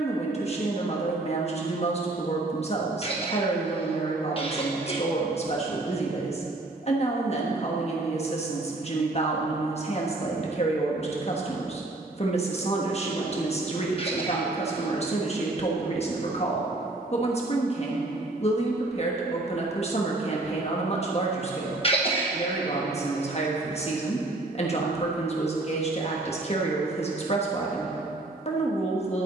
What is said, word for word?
During the winter, she and her mother managed to do most of the work themselves, hiring little Mary Robinson next door on special busy days, and now and then calling in the assistance of Jimmy Bowden and his handsleigh to carry orders to customers. From Missus Saunders, she went to Missus Reeves and found a customer as soon as she had told the reason of her call. But when spring came, Lillian prepared to open up her summer campaign on a much larger scale. Mary Robinson was hired for the season, and John Perkins was engaged to act as carrier with his express wagon.